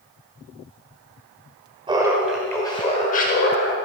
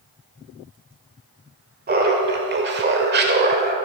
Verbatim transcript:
Alle Indo-Fahrer starten.